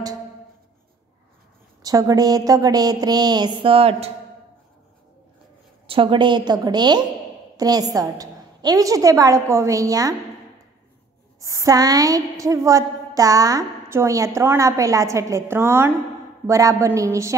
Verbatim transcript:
छगड़े तगड़े त्रेसठ, छगड़े तगड़े त्रेसठ। एवी ज रीते बाळको हवे अहींया साठ वत्ता जो अहींया त्रण आपेला छे एटले त्रण बराबरनी निशानी